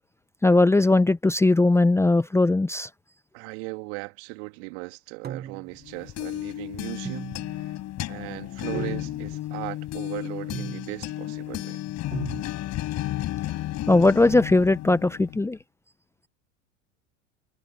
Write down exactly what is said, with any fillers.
I've always wanted to see Rome and uh, Florence. Ah, yeah, we absolutely must. Uh, Rome is just a living museum, and Florence is art overload in the best possible way. Uh, what was your favorite part of Italy?